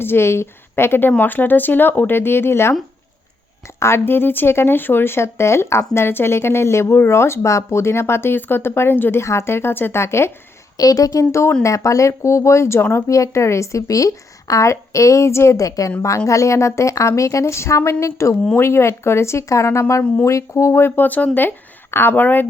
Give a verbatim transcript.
যেই প্যাকেটের মশলাটা ছিল ওটা দিয়ে দিলাম। আর দিয়ে দিচ্ছি এখানে সরিষার তেল। আপনারা চাইলে এখানে লেবুর রস বা পুদিনা পাতা ইউজ করতে পারেন যদি হাতের কাছে থাকে। এটা কিন্তু নেপালের খুবই জনপ্রিয় একটা রেসিপি। আর এই যে দেখেন বাঙালিয়ানাতে আমি এখানে সামান্য একটু মুড়িও অ্যাড করেছি, কারণ আমার মুড়ি খুবই পছন্দের। আবারও এক